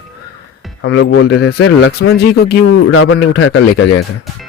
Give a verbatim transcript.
हम लोग बोलते थे सर लक्ष्मण जी को क्यों रावण ने उठाकर लेकर गया था।